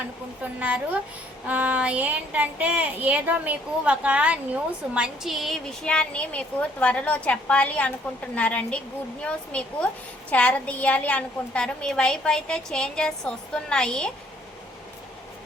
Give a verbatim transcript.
అనుకుంటున్నారు. ఏంటంటే ఏదో మీకు ఒక న్యూస్, మంచి విషయాన్ని మీకు త్వరలో చెప్పాలి అనుకుంటున్నారండి. గుడ్ న్యూస్ మీకు చేరదీయాలి అనుకుంటారు. మీ వైపు అయితే చేంజెస్ వస్తున్నాయి.